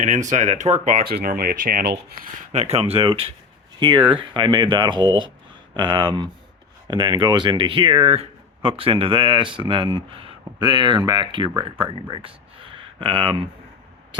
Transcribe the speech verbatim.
And inside that torque box is normally a channel that comes out here. I made that hole, um, and then goes into here, hooks into this, and then over there and back to your brake, parking brakes. Um, so